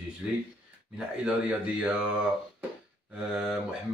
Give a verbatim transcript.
جلي من عائله رياضيه محمد